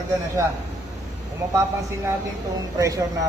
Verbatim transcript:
na siya. Kung mapapansin natin itong pressure na